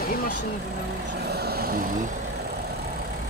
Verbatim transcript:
И машины туда уезжают. Угу.